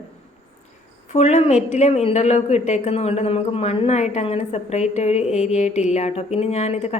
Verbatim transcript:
ഫുള്ളും മെറ്റിലും ഇൻ്റർലോക്ക് ഇട്ടേക്കുന്നതുകൊണ്ട് നമുക്ക് മണ്ണായിട്ട് അങ്ങനെ സെപ്പറേറ്റ് ഒരു ഏരിയ ആയിട്ടില്ല കേട്ടോ. പിന്നെ ഞാനിത്